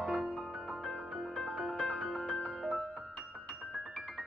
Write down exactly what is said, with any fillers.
(no speech)